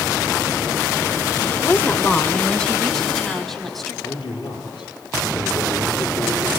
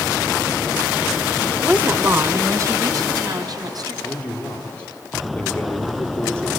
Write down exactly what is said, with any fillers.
Wake up, Mom, and when she reaches the town, she wants to...